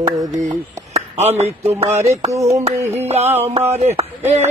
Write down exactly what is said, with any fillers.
আমি তোমারে তুমি আমারে।